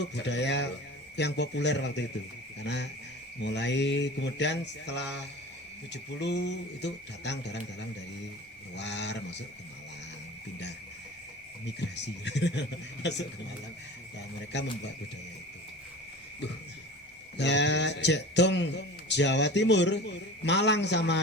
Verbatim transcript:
budaya yang populer waktu itu, karena mulai kemudian setelah tujuh puluh itu datang dalang-dalang dari luar masuk ke Malang, pindah migrasi masuk ke Malang, nah, mereka membuat budaya itu. Ya, Jekdong Jawa Timur, Malang sama